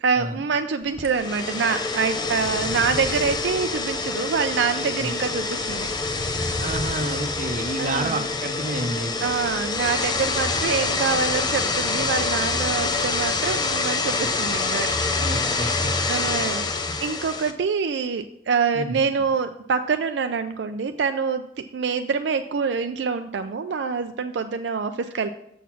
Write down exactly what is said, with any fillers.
ఆహ్, ఆ! హ్మ్. అని చూపించేదనమాట. నా అయి ఆహ్, నా దగ్గరైతే చూపించదు. వాళ్ళ నాన్న దగ్గర ఇంకా చూపిస్తుంది. ఆహా! ఓకే. ఈ గారం ఆ! అక్కడ కంటిన్యూ అయింది. ఆ! నా దగ్గర మాత్రం ఏం కావాలని చెప్తుంది. వాళ్ళ నాన్న వస్తే మాత్రం హ్మ్. అని చూపిస్తుందింక. ఓకే. ఆ! ఇంకొకటి ఆహ్, హ్మ్. నేను పక్కనున్నాననుకోండి, తను తి మేమిద్దరమే ఎక్కువ ఇంట్లో ఉంటాము. మా హస్బెండ్ పొద్దున్నే ఆఫీస్‌కెళ్